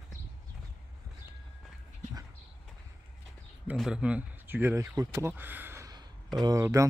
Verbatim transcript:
Bu tarafini jugarak qo'yibdilar. Bu ham